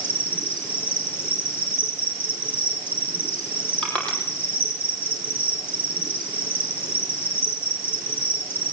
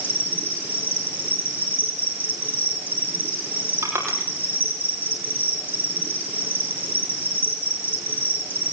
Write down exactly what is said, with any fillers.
(no speech)